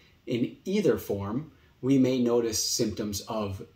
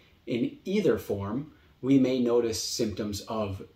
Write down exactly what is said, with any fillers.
In either form, we may notice symptoms of